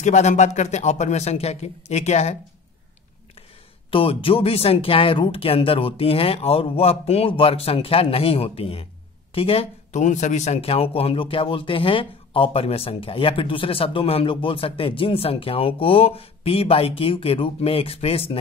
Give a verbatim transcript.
इसके बाद हम बात करते हैं अपरिमेय संख्या की। ये क्या है? तो जो भी संख्याएं रूट के अंदर होती हैं और वह पूर्ण वर्ग संख्या नहीं होती हैं, ठीक है, तो उन सभी संख्याओं को हम लोग क्या बोलते हैं? अपरिमेय संख्या। या फिर दूसरे शब्दों में हम लोग बोल सकते हैं जिन संख्याओं को पी बाई क्यू के रूप में एक्सप्रेस